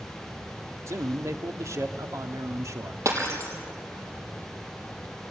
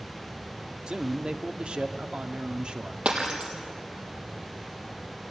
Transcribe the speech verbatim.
Soon they pulled the ship up on their own shore.